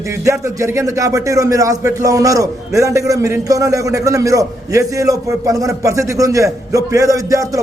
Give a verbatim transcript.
విద్యార్థులకు జరిగింది కాబట్టి ఈరోజు మీరు హాస్పిటల్లో ఉన్నారు, లేదంటే కూడా మీరు ఇంట్లోనో లేకుంటే ఎక్కడన్నా మీరు ఏసీలో పనుకునే పరిస్థితి గురించి పేద విద్యార్థులు